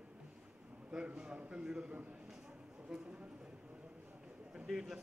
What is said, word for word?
sir आपका leader